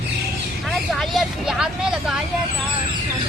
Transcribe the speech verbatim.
ஆனா ஜாலியா இருக்கு. யாருமே இல்ல, காலியா இருக்கா.